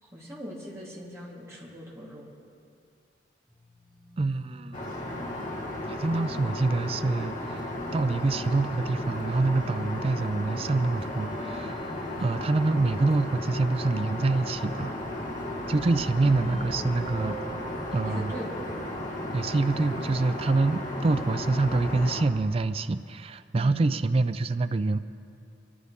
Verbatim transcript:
好像我记得新疆有吃过驼肉。嗯，反正当时我记得是到了一个骑骆驼的地方，然后那个导游带着我们上骆驼，呃，他那个每个骆驼之间都是连在一起的，就最前面的那个是那个，呃，也是一个队伍，就是他们骆驼身上都有一根线连在一起，然后最前面的就是那个圆